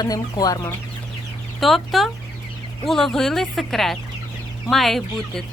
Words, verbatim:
ним кормом. Тобто уловили секрет. Має бути